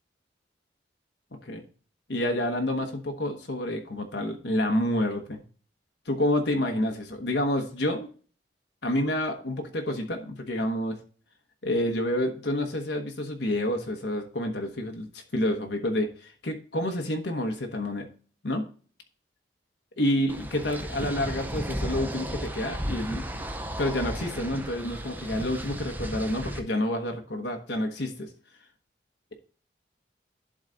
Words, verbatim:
Ok. Y allá hablando más un poco sobre como tal la muerte. ¿Tú cómo te imaginas eso? Digamos, yo, a mí me da un poquito de cosita, porque digamos, eh, yo veo, tú no sé si has visto sus videos o esos comentarios fi- filosóficos de que cómo se siente morirse de tal manera, ¿no? Y qué tal a la larga, pues eso es lo último que te queda, y, pero ya no existes, ¿no? Entonces no es como que ya es lo último que recordarás, ¿no? Porque ya no vas a recordar, ya no existes.